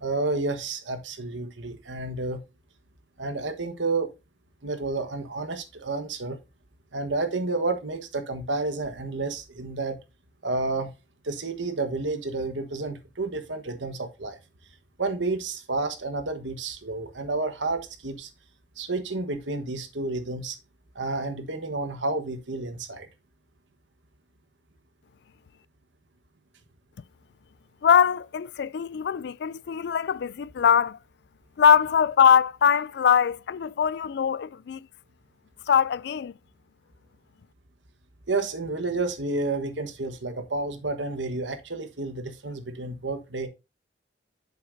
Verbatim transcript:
Uh, yes, absolutely, and uh, and I think uh, that was an honest answer. And I think uh, what makes the comparison endless in that uh, the city, the village re- represent two different rhythms of life. One beats fast, another beats slow, and our hearts keeps switching between these two rhythms, uh, and depending on how we feel inside. Well, in city, even weekends feel like a busy plan. Plans are packed, time flies, and before you know it, weeks start again. Yes, in villages, we, uh, weekends feels like a pause button where you actually feel the difference between work day